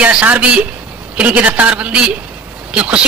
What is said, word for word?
अशार भी इनकी दस्तारबंदी की खुशी